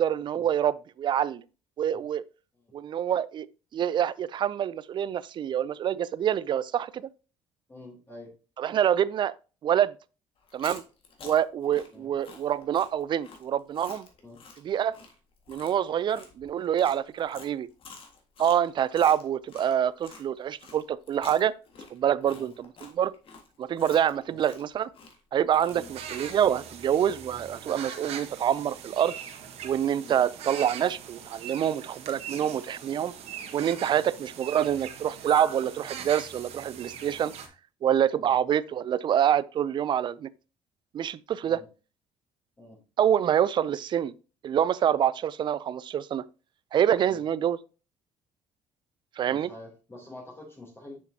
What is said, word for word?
يقدر ان هو يربي ويعلم و... و... وان هو يتحمل المسؤوليه النفسيه والمسؤوليه الجسديه للجواز، صح كده؟ امم ايوه. طب احنا لو جبنا ولد تمام و... و... و... وربناه او بنت وربناهم في بيئه من هو صغير، بنقول له ايه على فكره يا حبيبي، اه انت هتلعب وتبقى طفل وتعيش طفولتك كل حاجه، خد بالك برضو انت بتكبر، لما تكبر ده لما تبلغ مثلا هيبقى عندك مسؤوليه وهتتجوز وهتبقى مسؤول ان انت تعمر في الارض وان انت تطلع نشء وتعلمهم وتاخد بالك منهم وتحميهم، وان انت حياتك مش مجرد انك تروح تلعب ولا تروح الدرس ولا تروح البلاي ستيشن ولا تبقى عبيط ولا تبقى قاعد طول اليوم على النت. مش الطفل ده اول ما يوصل للسن اللي هو مثلا أربعتاشر سنه او خمستاشر سنه هيبقى جاهز انه يتجوز، فاهمني؟ بس ما اعتقدش، مستحيل.